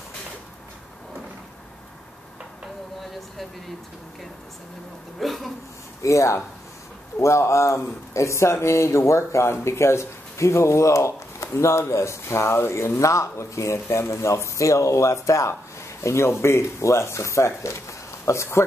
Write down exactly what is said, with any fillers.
I don't know, I just happy to get the center of the room. Yeah. Well, um, it's something you need to work on, because people will notice how that you're not looking at them and they'll feel left out, and you'll be less effective. Let's quick